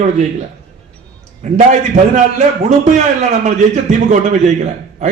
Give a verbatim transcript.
ஜெயிக்கல. ரெண்டாயிரத்தி பதினாலுல முழுமையா எல்லாம் நம்ம ஜெயிச்ச திமுக ஒண்ணுமே ஜெயிக்கல.